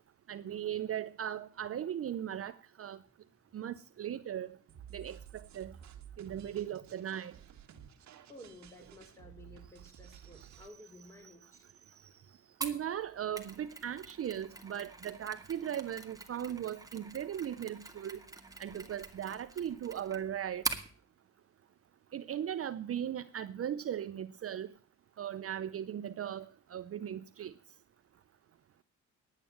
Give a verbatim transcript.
and we ended up arriving in Marrakech much later than expected in the middle of the night. Oh no, that must have been a bit stressful. How did you manage? We were a bit anxious, but the taxi driver we found was incredibly helpful and took us directly to our ride. It ended up being an adventure in itself, uh, navigating the dark, uh, winding streets.